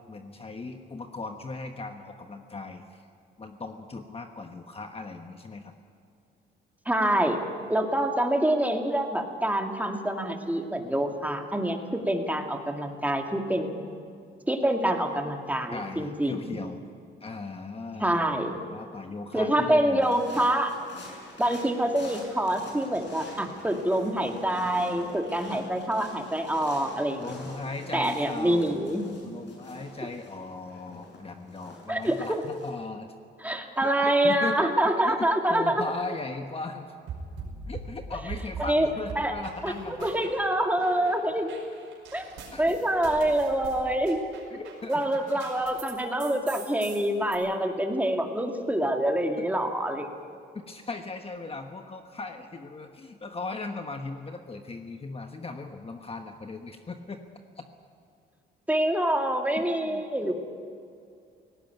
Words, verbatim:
เหมือนใช้อุปกรณ์ช่วยให้การออกกำลังกายมันตรงจุดมากกว่าโยคะอะไรอย่างนี้ใช่ไหมครับใช่แล้วก็จะไม่ได้เน้นเรื่องแบบการทำสมาธิเหมือนโยคะอันนี้คือเป็นการออกกำลังกายที่เป็นที่เป็นการออกกำลังกายจริงๆเพียวๆอ่าใช่หรือถ้าเป็นโยคะบางทีเขาจะมีคอร์สที่เหมือนกับอ่ะฝึกลมหายใจฝึกการหายใจเข้าหายใจออกอะไรอย่างเงี้ยแต่เนี่ยมีลมหายใจออกดังดอกอะไรอ่ะใหญ่กว่าไม่เคยฟังไม่เคยไม่เคยเลยเราเราเราจำเป็นต้องรู้จักเพลงนี้ไหมอ่ะมันเป็นเพลงแบบลูกเสือหรืออะไรอย่างนี้หรออะไรใช่ใช่ใช่เวลาพวกเขาค่ายแล้วเขาให้นั่งสมาธิมันก็จะเปิดเพลงนี้ขึ้นมาซึ่งทำให้ผมรำคาญหนักกว่าเดิมอีกจริงเหรอไม่มี